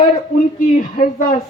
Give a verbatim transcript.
पर उनकी हर्जा